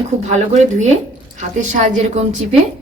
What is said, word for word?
খুব ভালো করে ধুয়ে হাতের সাহায্যে এরকম চিপে